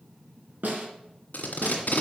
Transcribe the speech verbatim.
(no speech)